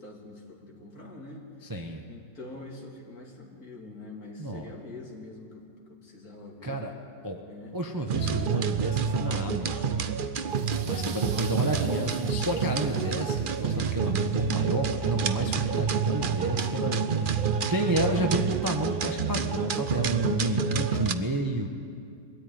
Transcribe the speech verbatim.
Estados Unidos para poder comprar, né? Sim. Então isso eu fico mais tranquilo, né? Mas não. Seria a mesa mesmo que eu, que eu precisava. Cara, ó, é. Última vez que eu fiz uma dessa foi na água. Você vai dar uma olhadinha. Só que a área dessa, que ela é um pouco maior, não é mais complicada. Tem ela já vem com o tamanho, acho que tá bom, só que ela é um meio.